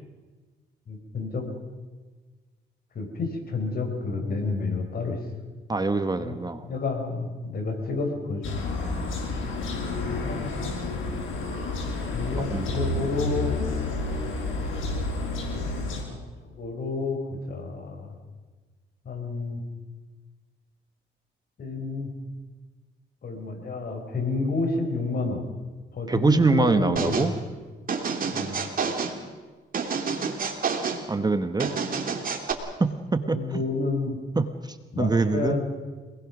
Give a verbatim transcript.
견적 그 피씨 견적 그 내는 메뉴가 따로 있어. 아 여기서 봐야 되는구나. 내가 내가 찍어서 보여줄게. 오로 보자. 한 얼마냐? 백오십육만 원. 백오십육만 원이 나온다고? 안 되겠는데? 안 되겠는데?